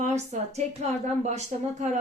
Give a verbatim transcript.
varsa tekrardan başlama kararı